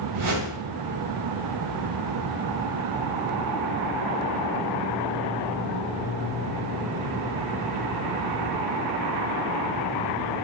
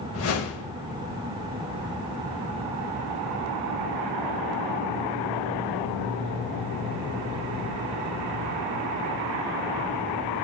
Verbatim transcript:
(no speech)